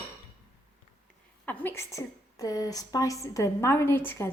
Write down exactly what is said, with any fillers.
I've mixed the spice, the marinade together